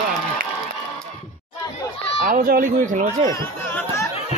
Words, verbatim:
आलो चाहिँ अलिक उयो खेल्नु चाहिँ